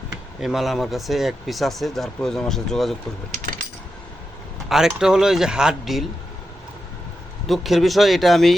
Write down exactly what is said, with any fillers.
এই মাল আমার কাছে এক পিস আছে, যার প্রয়োজন আমার সাথে যোগাযোগ করবে। আরেকটা হলো এই যে হার্ড ডিল, দুঃখের বিষয় এটা আমি